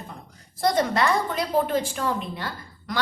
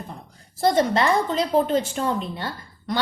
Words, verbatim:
இருக்கணும். ஸோ அதை பேக்குள்ளே போட்டு வச்சிட்டோம் அப்படின்னா